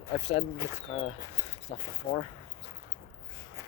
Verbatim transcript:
I've said this kind of stuff before.